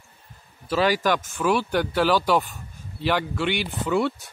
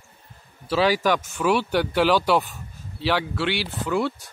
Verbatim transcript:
dried up fruit and a lot of young green fruit.